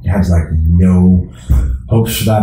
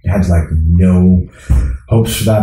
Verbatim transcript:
Had like no hopes for that